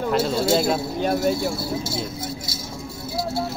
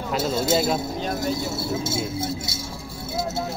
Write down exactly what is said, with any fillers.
Final हो जाएगा।